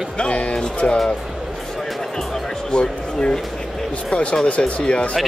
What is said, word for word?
and uh, what we you probably saw this at C E S. I did.